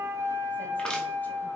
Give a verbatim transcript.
said Sandy Chipmunk.